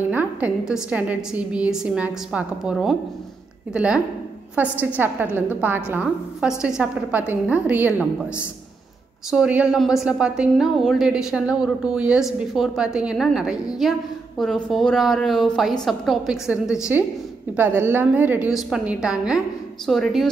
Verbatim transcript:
tenth standard C B S E Max பார்க்க போறோம். இதுல first chapterல இருந்து பார்க்கலாம். First chapter பாத்தீங்கன்னா real numbers. So real numbersல பாத்தீங்கன்னா old editionல ஒரு two years before பாத்தீங்கன்னா நிறைய ஒரு four or five subtopics இருந்துச்சு. இப்போ அதெல்லாம் ரெடியூஸ் பண்ணிட்டாங்க. So reduce